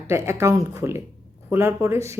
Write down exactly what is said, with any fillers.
একটা অ্যাকাউন্ট খোলে, খোলার পরে সে